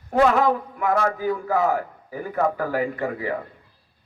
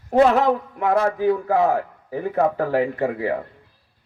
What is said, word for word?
वहां महाराज जी उनका helicopter land कर गया।